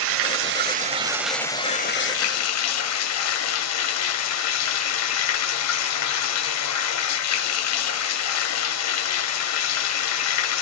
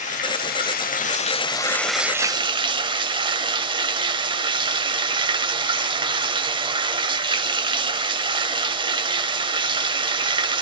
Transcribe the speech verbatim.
(no speech)